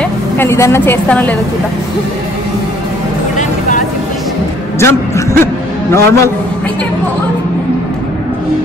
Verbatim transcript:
కానీ ఇదన్నా చేస్తానో లేదో చూద్దాం. Jump normal